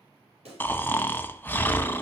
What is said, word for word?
(no speech)